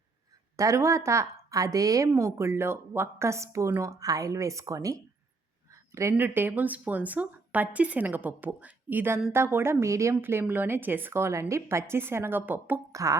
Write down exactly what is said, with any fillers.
తరువాత అదే మూకుడులో ఒక్క స్పూను ఆయిల్ వేసుకొని రెండు టేబుల్ స్పూన్స్ పచ్చి శనగపప్పు, ఇదంతా కూడా మీడియం ఫ్లేమ్లోనే చేసుకోవాలండి. పచ్చి శనగపప్పు కా